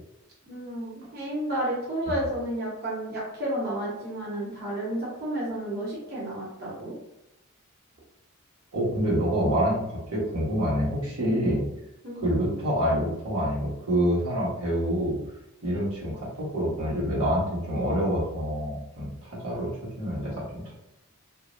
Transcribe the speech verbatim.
음, 해인달이 토르에서는 약간 약해로 나왔지만은 다른 작품에서는 멋있게 나왔다고. 어, 근데 너가 말하니까 갑자기 궁금하네. 혹시 그 음. 루터, 아니 루터가 아니고 그 사람 배우 이름 지금 카톡으로 보내줄래? 나한텐 좀 어려워서 좀 타자로 쳐주면 내가 좀